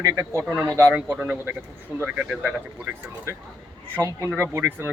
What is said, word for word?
একটা কটনের মধ্যে আরং কটনের মধ্যে একটা খুব সুন্দর একটা ড্রেস দেখাচ্ছে বুটিক্সের মধ্যে সম্পূর্ণটা বুটিক্সের